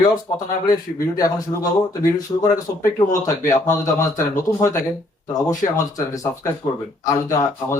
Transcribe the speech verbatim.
Viewers, কথা না বলে ভিডিওটি এখন শুরু করবো। তো ভিডিও শুরু করার আগে ছোট্ট একটু অনুরোধ থাকবে, আপনারা যদি আমাদের চ্যানেল নতুন হয়ে থাকেন তাহলে অবশ্যই আমাদের চ্যানেলটি সাবস্ক্রাইব করবেন, আর যদি আমাদের